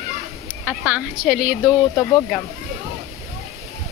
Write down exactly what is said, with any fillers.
a parte ali do tobogã.